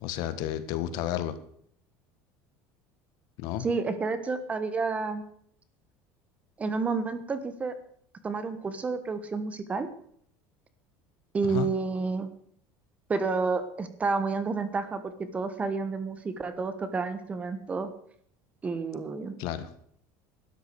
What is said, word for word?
O sea, te, te gusta verlo, Sí, ¿no? es que de hecho había, en un momento quise tomar un curso de producción musical, Ajá. y, pero estaba muy en desventaja porque todos sabían de música, todos tocaban instrumentos y, Claro.